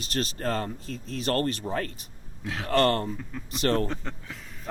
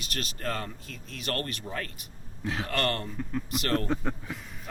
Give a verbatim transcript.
just um, he, he's always right. Um, so